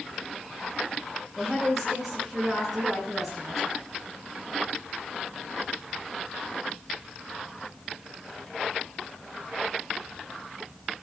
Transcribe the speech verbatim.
Or her instincts of curiosity like the rest of us.